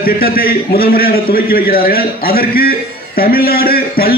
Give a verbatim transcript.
திட்டத்தை முதல் முறையாக துவக்கி வைக்கிறார்கள். அதற்கு தமிழ்நாடு பள்ளி